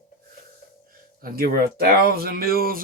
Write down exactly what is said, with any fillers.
I give her a thousand meals